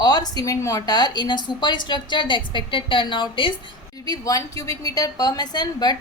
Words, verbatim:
or cement mortar in a superstructure, the expected turnout is will be one cubic meter per mason, but